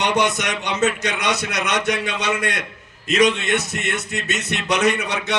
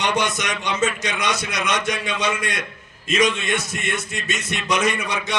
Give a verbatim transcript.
బాబాసాహెబ్ అంబేద్కర్ రాసిన రాజ్యాంగం వల్లనే ఈరోజు ఎస్సీ ఎస్టీ బీసీ బలహీన వర్గాలు